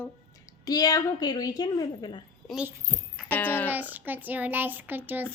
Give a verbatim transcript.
ત્યાં શું કર્યું એ છે ને મેં પેલા લાઈક કરજો લાઈક કરજો લાઈક કરજો